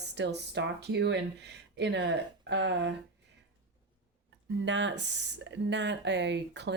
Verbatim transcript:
still stalk you, and in a uh, not not a